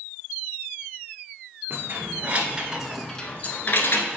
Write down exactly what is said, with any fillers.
(no speech)